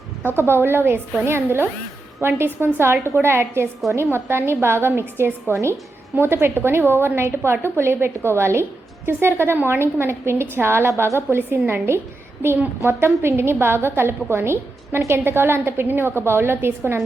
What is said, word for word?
ఒక బౌల్లో వేసుకొని అందులో వన్ టీ స్పూన్ సాల్ట్ కూడా యాడ్ చేసుకొని మొత్తాన్ని బాగా మిక్స్ చేసుకొని మూత పెట్టుకొని ఓవర్ నైట్ పాటు పులియ పెట్టుకోవాలి. చూసారు కదా, మార్నింగ్కి మనకి పిండి చాలా బాగా పులిసిందండి. దీ మొత్తం పిండిని బాగా కలుపుకొని మనకి ఎంత కావాలో అంత పిండిని ఒక బౌల్లో తీసుకుని